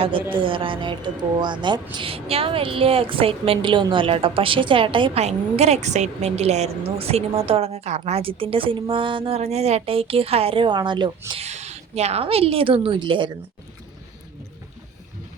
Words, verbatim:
അകത്ത് കയറാനായിട്ട് പോവാന്ന്. ഞാൻ വലിയ എക്സൈറ്റ്മെൻറ്റിലൊന്നും അല്ല കേട്ടോ, പക്ഷേ ചേട്ടായി ഭയങ്കര എക്സൈറ്റ്മെൻറ്റിലായിരുന്നു സിനിമ തുടങ്ങാൻ. കാരണം അജിത്തിൻ്റെ സിനിമ എന്ന് പറഞ്ഞാൽ ചേട്ടായിക്ക് ഹരമാണല്ലോ. ഞാൻ വലിയ ഇതൊന്നും ഇല്ലായിരുന്നു.